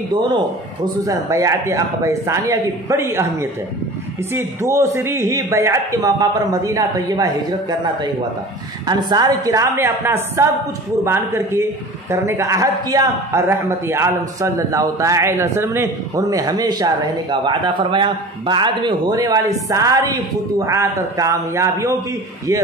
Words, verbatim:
दोनों खुसूसन बैअत अक़बा सानिया की बड़ी अहमियत है। इसी दूसरी ही बैअत के मौका पर मदीना तैयबा हिजरत करना तय हुआ था। अंसार किराम ने अपना सब कुछ कुर्बान करके करने का अहद किया और रहमती आलम सल्लल्लाहु अलैहि वसल्लम ने उनमें हमेशा रहने का वादा फरमाया। बाद में होने वाली सारी फुतूहात और कामयाबियों की ये